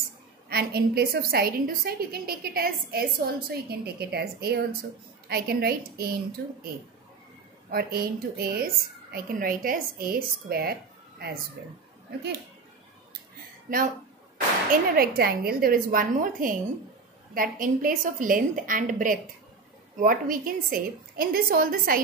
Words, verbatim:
and in place of side into side you can take it as S also, you can take it as A also. I can write A into A, or A into A is, I can write as A square as well. Okay. Now in a rectangle there is one more thing, that in place of length and breadth, what we can say, in this all the sides